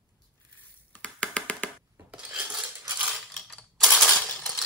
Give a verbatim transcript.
(no speech)